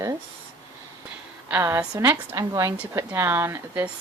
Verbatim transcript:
this. Uh, so next I'm going to put down this